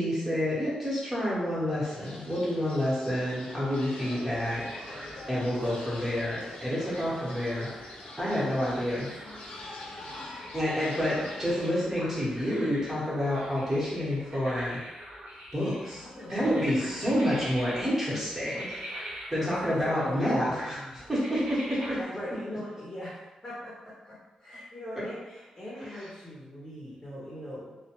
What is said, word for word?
He said, "Yeah, just try one lesson. We'll do one lesson. I'll give you feedback and we'll go from there." And it took off from there. I had no idea. And, and but just listening to you talk about auditioning for books, that would be so much more interesting than talking about math. Right, right. You know, yeah. You know, and and how to read. No, you know,